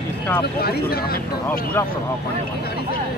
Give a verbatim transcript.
इसका बहुत दूरगामी प्रभाव बुरा प्रभाव पड़ने वाला है।